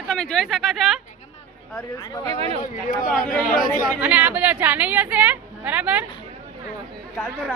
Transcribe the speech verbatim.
તમે જોઈ શકો છો અને આ બધા જાનૈયા છે બરાબર.